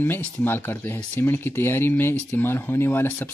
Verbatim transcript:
में इस्तेमाल करते हैं। सीमेंट की तैयारी में इस्तेमाल होने वाला सबसे